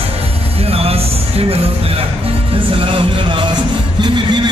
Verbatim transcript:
Mira nada más, qué bueno, mira, de ese lado, mira nada más.